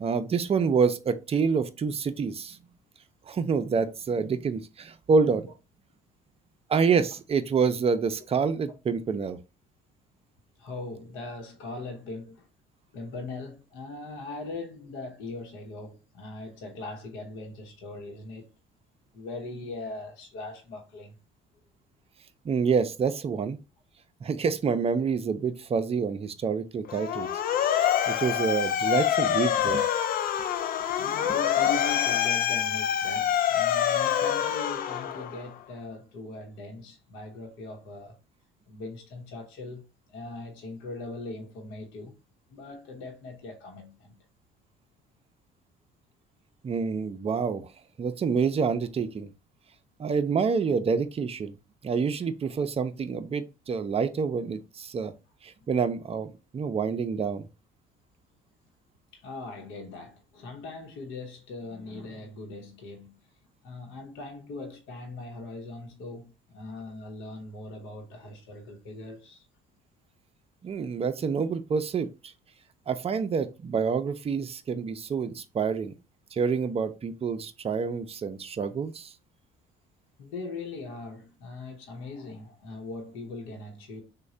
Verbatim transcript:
Uh, this one was A Tale of Two Cities. Oh no, that's uh, Dickens. Hold on. Ah, yes, it was uh, The Scarlet Pimpernel. Oh, the Scarlet Pimp, Pimpernel. Uh, I read that years ago. Uh, it's a classic adventure story, isn't it? Very uh, swashbuckling. Mm, yes, that's the one. I guess my memory is a bit fuzzy on historical titles. It was a delightful read, though. Uh, it's easy to get them mixed up. Uh, I'm currently trying to get uh, through a dense biography of uh, Winston Churchill. Uh, it's incredibly informative, but definitely a commitment. Mm, wow, that's a major undertaking. I admire your dedication. I usually prefer something a bit uh, lighter when it's uh, when I'm uh, you know winding down. Oh, I get that. Sometimes you just uh, need a good escape. Uh, I'm trying to expand my horizons though, uh, learn more about historical figures. Mm, that's a noble pursuit. I find that biographies can be so inspiring, hearing about people's triumphs and struggles. They really are. Uh, it's amazing uh, what people can achieve.